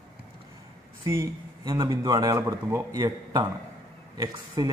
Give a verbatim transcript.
C എന്ന ബിന്ദു അടയാളപ്പെടുത്തുമ്പോൾ എട്ടാണ്. എക്സിലെ